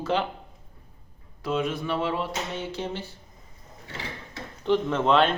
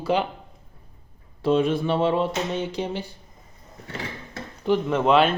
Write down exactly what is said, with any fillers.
Теж з наворотами якимись. Тут вмивальня.